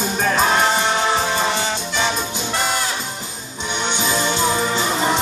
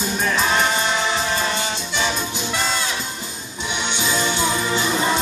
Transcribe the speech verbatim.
(no speech)